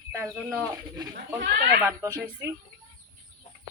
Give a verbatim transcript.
তার জন্য অল্প করে ভাত বসাইছি।